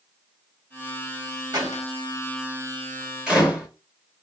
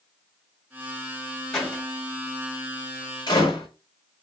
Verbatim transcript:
(no speech)